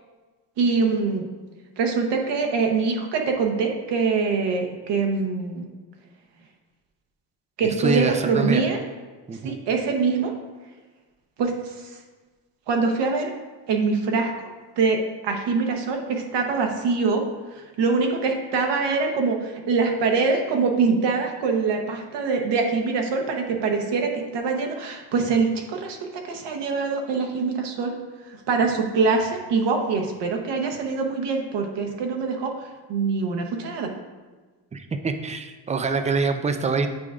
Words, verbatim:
Y mm, resulta que eh, mi hijo que te conté que, que, mm, que estudia Estudia gastronomía. gastronomía, Ujú. sí, ese mismo, pues cuando fui a ver en mi frasco de ají mirasol estaba vacío. Lo único que estaba era como las paredes como pintadas con la pasta de, de ají mirasol para que pareciera que estaba lleno. Pues el chico resulta que se ha llevado el ají mirasol para su clase y, wow, y espero que haya salido muy bien porque es que no me dejó ni una cucharada. Ojalá que le hayan puesto veinte